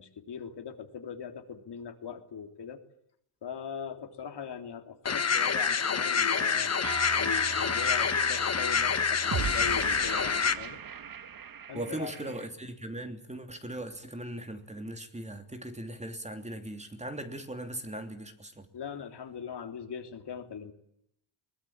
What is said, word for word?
مش كتير وكده، فالخبرة دي هتاخد منك وقت وكده. ف... فبصراحة يعني هتأخرك شوية عن حوار ال- الموضوع بس تكون نفسك على الجو وكده يعني، فاهم؟ هو فأنت في مشكلة رئيسية كمان في مشكلة رئيسية كمان إن إحنا ما اتكلمناش فيها، فكرة إن إحنا لسه عندنا جيش. أنت عندك جيش ولا أنا بس اللي عندي جيش أصلا؟ لا، أنا الحمد لله ما عنديش جيش، عشان كده ما كلمتك.